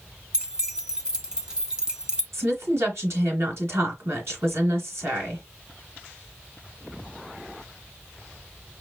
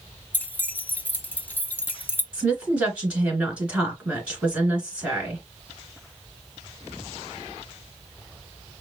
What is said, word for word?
Smith's injunction to him not to talk much was unnecessary.